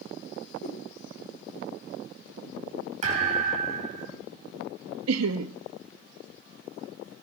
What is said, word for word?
(no speech)